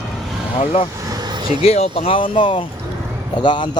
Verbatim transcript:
Hala. Sige, oh, pangaon mo. Tagaan